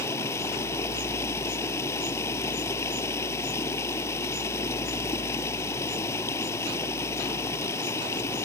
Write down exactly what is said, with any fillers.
(no speech)